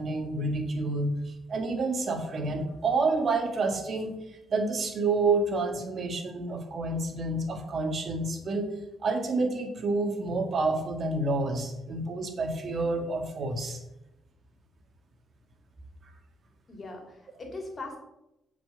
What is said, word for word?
ridicule, and even suffering, and all while trusting that the slow transformation of coincidence of conscience will ultimately prove more powerful than laws imposed by fear or force. Yeah, it is fascinating